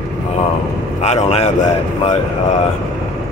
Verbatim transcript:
Um, I don't have that. My, uh,